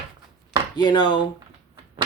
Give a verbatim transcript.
you know,